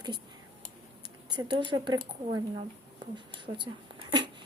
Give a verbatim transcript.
Це дуже прикольно. Що це?